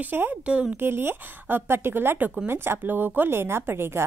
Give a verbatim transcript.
है तो उनके लिए पर्टिकुलर डॉक्यूमेंट्स आप लोगों को लेना पड़ेगा।